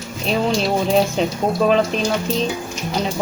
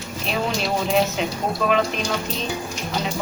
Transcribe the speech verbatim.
એવું ને એવું રહેશે, ફૂગ વળતી નથી અને